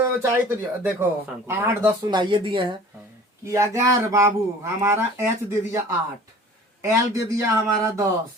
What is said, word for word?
चाहिए तो देखो आठ दस सुनाइए दिए हैं कि अगर बाबू हमारा एच दे दिया आठ, एल दे दिया हमारा दस,